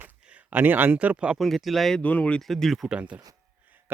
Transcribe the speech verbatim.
आणि अंतर आपण घेतलेलं आहे दोन ओळीतलं दीड फूट अंतर.